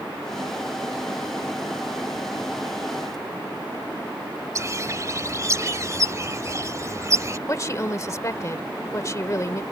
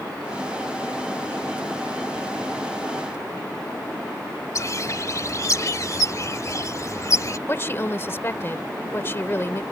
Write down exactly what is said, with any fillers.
What she only suspected, what she really knew.